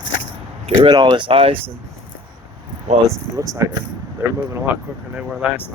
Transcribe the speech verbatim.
get rid of all this ice, and well, it looks like they're, they're moving a lot quicker than they were last night.